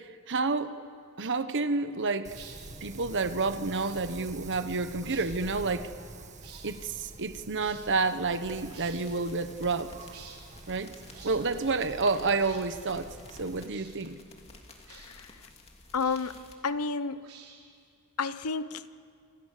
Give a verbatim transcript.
how how can like people that rob know that you have your computer? You know, like it's it's not that likely that you will get robbed, right? Well, that's what I oh, I always thought. So what do you think? Um, I mean, I think